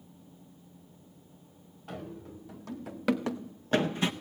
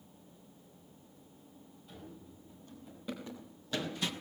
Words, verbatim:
(no speech)